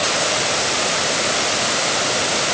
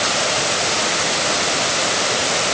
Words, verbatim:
(no speech)